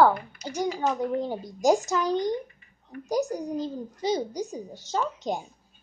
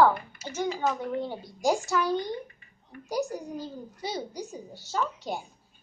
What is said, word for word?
Oh, I didn't know they were going to be this tiny. And this isn't even food. This is a shark can.